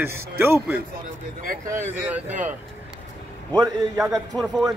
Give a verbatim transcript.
It's stupid. That crazy right now. What y'all got the twenty-four inch?